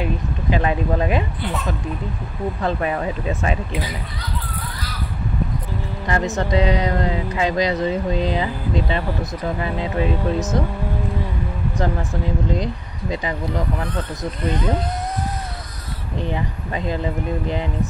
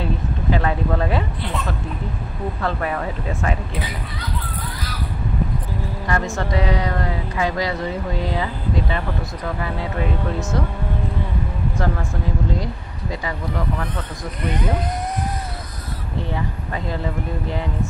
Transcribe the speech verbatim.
ৰিচটো খেলাই দিব লাগে মুখত দি দি খুব ভাল পায় আৰু হেতুকে চাই থাকি মানে তাৰ পিছতে খাই বৈ আজৰি হৈ বেটাৰ ফটোশ্বুটৰ কাৰণে তৈয়াৰী কৰিছোঁ জন্মাষ্টমী বুলি বেটাক বোলো অকণমান ফটোশ্বুট কৰি দিওঁ এয়া বাহিৰলৈ বুলি উলিয়াই আনিছোঁ